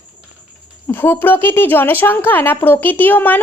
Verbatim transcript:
ভূপ্রকৃতি জনসংখ্যা না প্রকৃতি ও মানুষ?